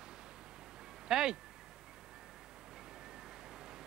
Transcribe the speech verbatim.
Hey!